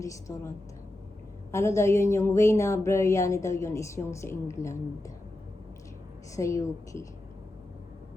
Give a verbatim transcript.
restaurant. Ano daw yun, yung way na biryani daw yun is yung sa England, sa U K.